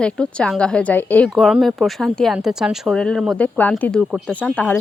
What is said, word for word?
একটু চাঙ্গা হয়ে যায়। এই গরমে প্রশান্তি আনতে চান, শরীরের মধ্যে ক্লান্তি দূর করতে চান, তাহলে